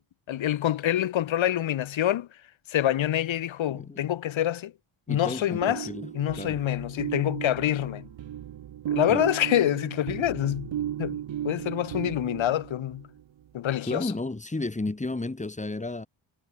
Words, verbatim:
Él, él encont- él encontró la iluminación, se bañó en ella y dijo, Y, tengo que ser así. y No tengo que soy más compartirla, y no soy claro. menos, y tengo que abrirme. La verdad Claro. es que, si te fijas, es- puede ser más un iluminado que un, que un Claro, religioso. no, sí, definitivamente. O sea, era.